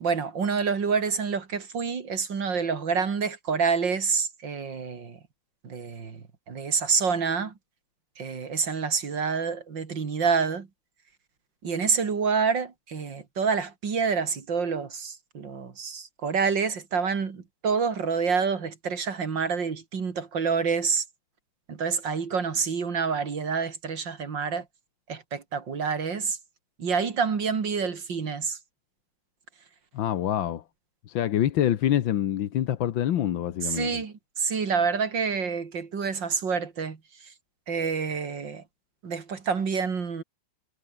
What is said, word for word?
Bueno, uno de los lugares en los que fui es uno de los grandes corales eh, de, de esa zona, eh, es en la ciudad de Trinidad, y en ese lugar eh, todas las piedras y todos los, los corales estaban todos rodeados de estrellas de mar de distintos colores. Entonces ahí conocí una variedad de estrellas de mar espectaculares, y ahí también vi delfines. Ah, wow. O sea, que viste delfines en distintas partes del mundo, básicamente. Sí, sí, la verdad que, que tuve esa suerte. Eh, después también